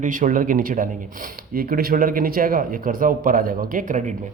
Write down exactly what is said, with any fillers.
Equity shoulder के नीचे डालेंगे, ये इक्विटी शोल्डर के नीचे आएगा, ये कर्जा ऊपर आ जाएगा, ओके, क्रेडिट में।